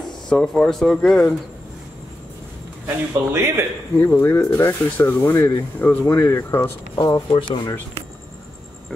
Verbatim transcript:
So far, so good. Can you believe it? Can you believe it? It actually says one eighty. It was one eighty across all four cylinders.